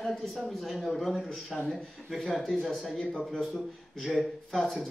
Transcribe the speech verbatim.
Te same zainaurowane rozstrzany wycharakteryzacja po prostu, że facet